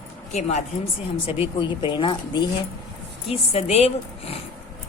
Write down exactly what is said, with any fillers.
के माध्यम से हम सभी को ये प्रेरणा दी है कि सदैव